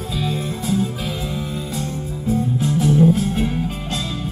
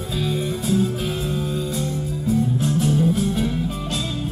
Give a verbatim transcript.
(no speech)